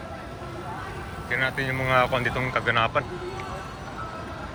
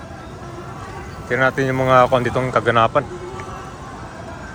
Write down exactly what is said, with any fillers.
Tingnan natin yung mga kung ditong kaganapan.